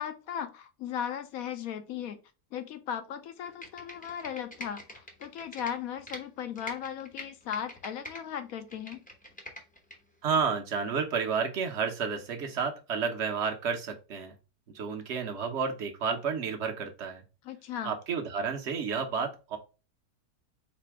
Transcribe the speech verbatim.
बात ना ज्यादा सहज रहती है, जबकि पापा के साथ उसका व्यवहार अलग था। तो क्या जानवर सभी परिवार वालों के साथ अलग व्यवहार करते हैं? हाँ, जानवर परिवार के हर सदस्य के साथ अलग व्यवहार कर सकते हैं, जो उनके अनुभव और देखभाल पर निर्भर करता है। अच्छा, आपके उदाहरण से यह बात